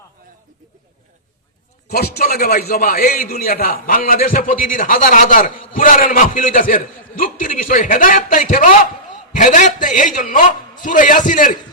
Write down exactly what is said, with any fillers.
কষ্ট লাগে ভাই জবা, এই দুনিয়াটা বাংলাদেশে প্রতিদিন হাজার হাজার কুরআনের মাহফিল হইতাছে, দুঃখের বিষয় হেদায়েত নাই। কেন হেদায়েত নেই? এই জন্য সূরা ইয়াসিনের